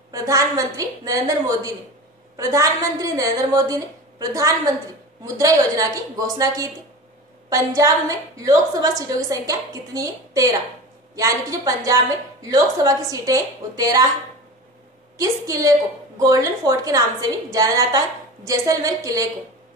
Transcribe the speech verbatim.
प्रधानमंत्री नरेंद्र मोदी ने प्रधानमंत्री नरेंद्र मोदी ने प्रधानमंत्री मुद्रा योजना की घोषणा की थी। पंजाब में लोकसभा सीटों की संख्या कितनी है? तेरह। यानी कि जो पंजाब में लोकसभा की सीटें हैं वो तेरह है। किस किले को गोल्डन फोर्ट के नाम से भी जाना जाता है? जैसलमेर किले को।